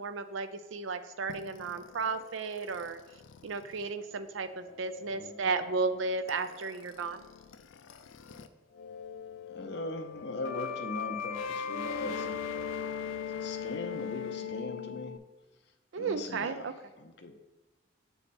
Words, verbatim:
form of legacy, like starting a nonprofit or, you know, creating some type of business that will live after you're gone? Uh, well, I worked in nonprofits for years. It's a scam, a legal scam to me. Mm, okay, okay.